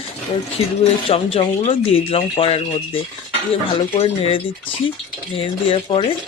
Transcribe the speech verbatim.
খিরগুলের চমচমগুলো দিয়ে দিলাম কড়াইয়ের মধ্যে, দিয়ে ভালো করে নেড়ে দিচ্ছি। নেড়ে দেওয়ার পরে